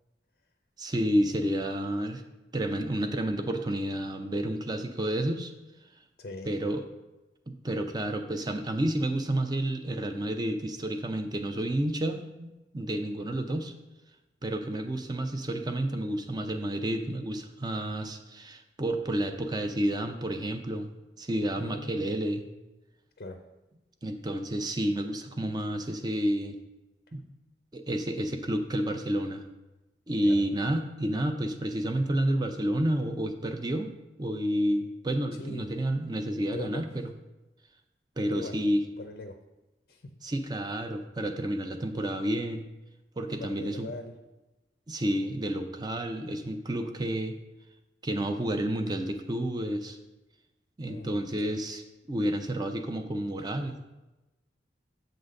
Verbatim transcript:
Sí, sería tremen- una tremenda oportunidad ver un clásico de esos, Sí. pero, pero claro, pues a, a mí sí me gusta más el, el Real Madrid históricamente. No soy hincha de ninguno de los dos, pero que me guste más históricamente, me gusta más el Madrid, me gusta más por, por la época de Zidane, por ejemplo, Zidane, Mm, Makelele. claro. Entonces sí, me gusta como más ese, ese, ese club que el Barcelona. Claro. Y nada, y nada, pues precisamente hablando del Barcelona, ho- hoy perdió, hoy pues no, no Sí, tenía necesidad de ganar, pero, pero igual, sí, por el ego. sí, claro, para terminar la temporada bien, porque Jugando también de es un, local. sí, de local, es un club que, que no va a jugar el Mundial de Clubes, Mm, sí. entonces hubieran cerrado así como con moral.